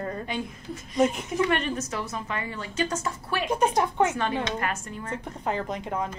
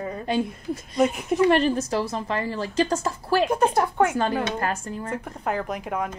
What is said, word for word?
And like, could you imagine the stove's on fire and you're like, get the stuff quick! Get the stuff quick! It's not no. even past anywhere. It's like, put the fire blanket on.